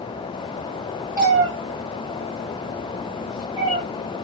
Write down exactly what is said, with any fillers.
(no speech)